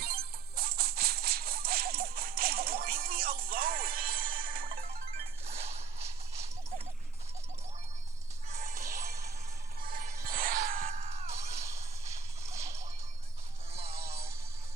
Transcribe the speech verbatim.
Leave me alone!